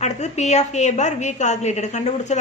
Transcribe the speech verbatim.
அடுத்தது P of A bar V calculated கண்டுபிடிச்ச